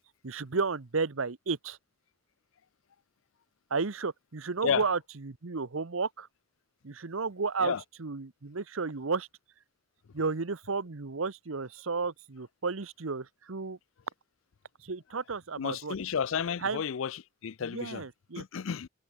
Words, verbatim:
You should be on bed by eight. Are you sure? You should not go Yeah. out till you do your homework. You should not go out Yeah. to you make sure you washed your uniform, you washed your socks, you polished your shoe. So it taught us You about must what? finish your assignment before Time. you watch the television. Yes, yes.